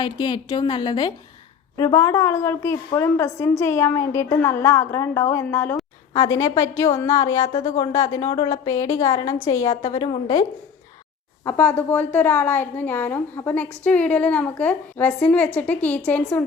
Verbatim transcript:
ആയിരിക്കും ഏറ്റവും നല്ലത്. ഒരുപാട് ആളുകൾക്ക് ഇപ്പോഴും റെസിൻ ചെയ്യാൻ വേണ്ടിയിട്ട് നല്ല ആഗ്രഹം ഉണ്ടാവും. എന്നാലും അതിനെപ്പറ്റി ഒന്നും അറിയാത്തത് കൊണ്ട് അതിനോടുള്ള പേടി കാരണം ചെയ്യാത്തവരുമുണ്ട്. അപ്പോൾ അതുപോലത്തെ ഒരാളായിരുന്നു ഞാനും. അപ്പോൾ നെക്സ്റ്റ് വീഡിയോയിൽ നമുക്ക് റെസിൻ വെച്ചിട്ട് കീ ചെയിൻസ്